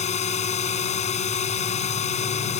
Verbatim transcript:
(no speech)